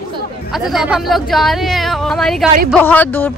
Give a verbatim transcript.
अच्छा तो अब हम लोग जा रहे हैं और हमारी गाड़ी बहुत दूर